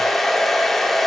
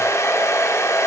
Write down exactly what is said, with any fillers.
(no speech)